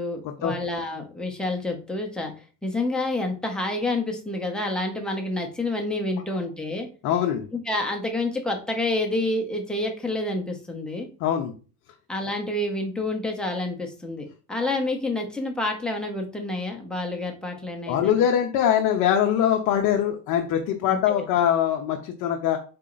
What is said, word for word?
కొత్త వాళ్ళ విషయాలు చెప్తూ చ నిజంగా ఎంత హాయిగా అనిపిస్తుంది కదా! అలాంటి మనకి నచ్చినవన్నీ వింటూ ఉంటే, అవునండి. ఇంకా అంతకు మించి కొత్తగా ఏది చెయ్యక్కర్లేదనిపిస్తుంది. అవును. అలాంటివి వింటూ ఉంటే చాలనిపిస్తుంది. అలా మీకు నచ్చిన పాటలేమైనా గుర్తున్నాయా? బాలుగారి పాటలైనా ఏదైనా? బాలుగారంటే ఆయన వేలల్లో పాడారు. ఆయన ప్రతి పాట అంతే ఒక కదా! మచ్చి తునక.